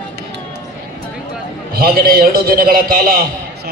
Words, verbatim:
ಹಾಗೆಯೇ ಎರಡು ದಿನಗಳ ಕಾಲ